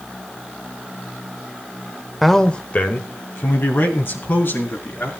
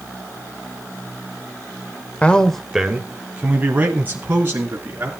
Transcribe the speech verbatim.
How, then, can we be right in supposing that the